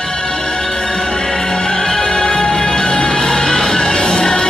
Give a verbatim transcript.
(no speech)